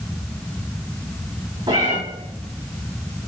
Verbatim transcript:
(no speech)